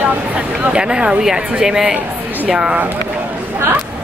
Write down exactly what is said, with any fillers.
Y'all know how we got T J Maxx. Y'all.